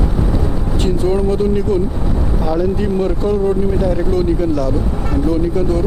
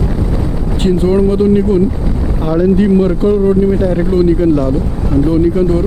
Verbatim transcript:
चिंचवडमधून निघून आळंदी मरकळ रोडने मी डायरेक्ट लोणीकंदला आलो आणि लोणीकंदवर